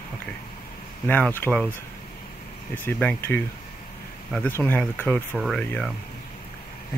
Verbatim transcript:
Okay, now it's closed. You see bank two. Now this one has a code for a um,